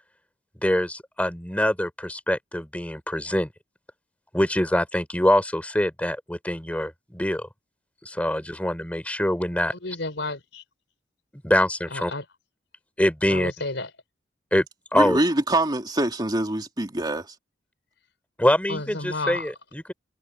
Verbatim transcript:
there's another perspective being presented, which is, I think you also said that within your bill. So I just wanted to make sure we're not the reason why bouncing I, from I, it being. I would say that. It, oh, read the comment sections as we speak, guys. Well, I mean, you can just say it. You can.